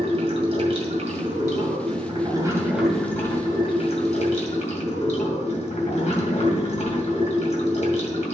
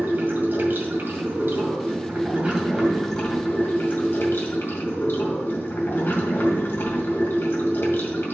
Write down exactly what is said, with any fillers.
(no speech)